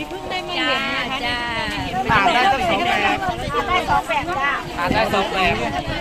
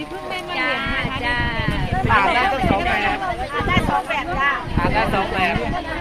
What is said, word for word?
เพิ่งได้เงินเหรียญจ้าได้สองแบบได้สองแบบจ้าได้สองแบบ